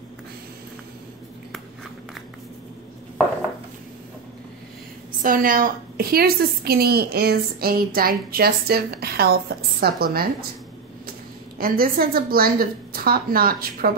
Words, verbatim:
So now, Here's the Skinny is a digestive health supplement. And this has a blend of top-notch probiotics